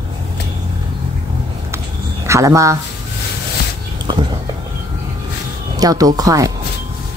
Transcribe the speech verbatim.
好了吗？快了。要多快？